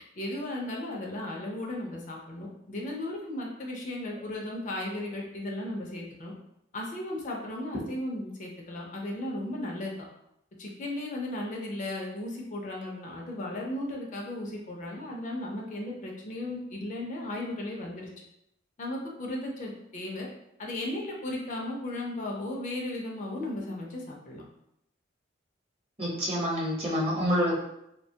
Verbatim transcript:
எதுவா இருந்தாலும் அதெல்லாம் அளவோட நம்ம சாப்பிடணும். தினந்தோறும் மத்த விஷயங்கள் புரதம், காய்கறிகள் இதெல்லாம் நம்ம சேர்த்துக்கணும். அசைவம் சாப்பிடுறவங்க அசைவம் சேர்த்துக்கலாம். அதெல்லாம் ரொம்ப நல்லது தான். சிக்கன்லேயே வந்து நல்லது இல்ல. அதுக்கு ஊசி போடுறாங்க அப்படின்னா, அது வளரணுன்றதுக்காக ஊசி போடுறாங்க. அதனால நமக்கு எந்த பிரச்சனையும் இல்லன்னு ஆய்வுகளே வந்துருச்சு. நமக்கு புரதச்சத்து தேவை. அத எண்ணெயில பொரிக்காம குழம்பாவோ, வேறு விதமாவோ நம்ம சமைச்சு சாப்பிடலாம். நிச்சயமாங்க, நிச்சயமாங்க. உங்களோட